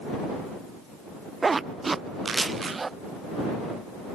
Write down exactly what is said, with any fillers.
(no speech)